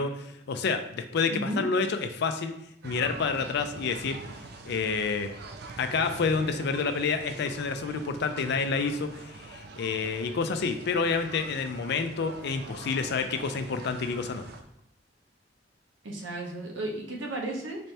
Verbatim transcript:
O sea, después de que pasaron los hechos, es fácil mirar para atrás y decir, eh, acá fue donde se perdió la pelea, esta decisión era súper importante y nadie la hizo, eh, y cosas así. Pero obviamente en el momento es imposible saber qué cosa es importante y qué cosa no. Exacto. ¿Y qué te parece